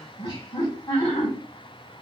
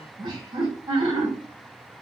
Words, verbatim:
(no speech)